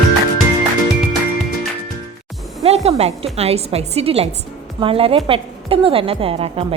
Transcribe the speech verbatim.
Welcome back to I spicy delights. വളരെ പെട്ടെന്ന് തന്നെ തയ്യാറാക്കാൻ